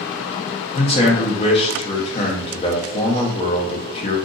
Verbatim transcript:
Prince Andrew wished to return to that former world of pure